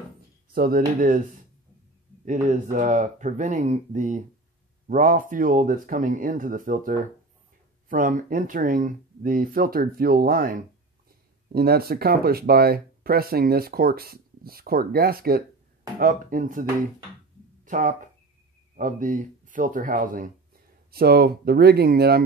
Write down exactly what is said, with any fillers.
so that it is it is uh, preventing the raw fuel that's coming into the filter from entering the filtered fuel line. And that's accomplished by pressing this cork, this cork gasket up into the top of the filter housing. So the rigging that I'm